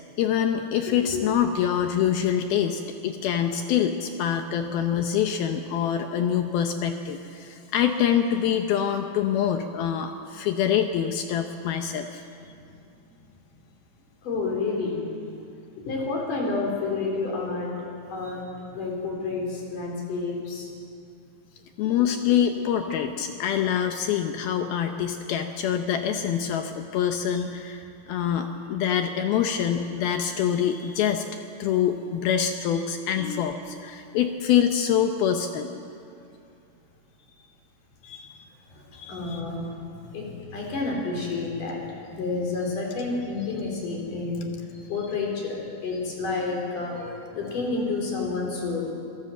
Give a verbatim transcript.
Even if it's not your usual taste, it can still spark a conversation or a new perspective. I tend to be drawn to more uh, figurative stuff myself. Oh, really? Like what kind of figurative art? Art like portraits, landscapes? Mostly portraits. I love seeing how artists capture the essence of a person, uh, their emotion, their story just through brushstrokes and forms. It feels so personal. Uh, it, I can appreciate that. There's a certain intimacy in portraiture. It's like uh, looking into someone's soul.